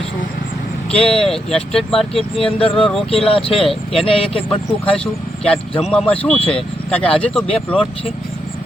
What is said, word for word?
છું કે એસ્ટેટ માર્કેટની અંદર રોકેલા છે એને એક એક બટકું ખાઈશું કે આ જમવામાં શું છે, કારણ કે આજે તો બે પ્લોટ છે.